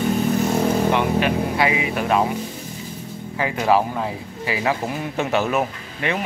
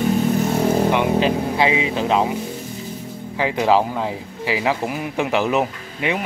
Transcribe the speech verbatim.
Còn trên khay tự động, khay tự động này thì nó cũng tương tự luôn. Nếu